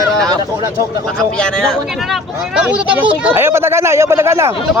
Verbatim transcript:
Ayaw patagan na, ayaw patagan na.